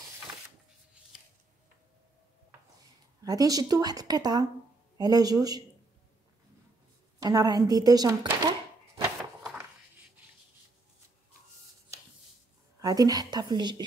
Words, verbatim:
غادي نشدو واحد القطعه على جوج. انا راه عندي ديجا مقطع، غادي نحطها في